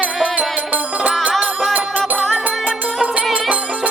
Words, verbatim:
(no speech)